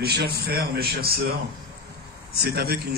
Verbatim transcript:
Mes chers frères, mes chères sœurs, c'est avec une